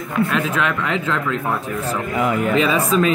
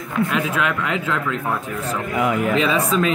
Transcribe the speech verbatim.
I had to drive. I had to drive pretty far too. So. Oh yeah. But yeah, that's the main.